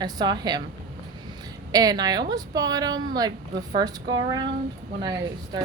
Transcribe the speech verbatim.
I saw him. And I almost bought him like the first go around when I started